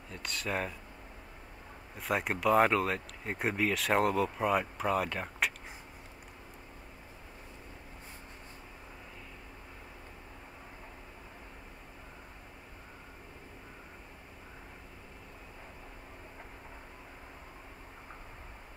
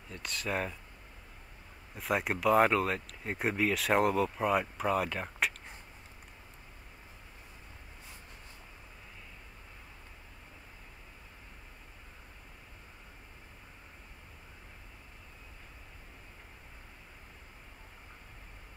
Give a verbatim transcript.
It's uh, if I could bottle it, it could be a sellable pro product.